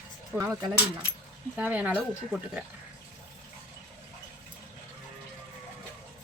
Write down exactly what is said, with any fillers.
மாவை கிளறிடலாம். தேவையான அளவு உப்பு போட்டுக்கிறேன்.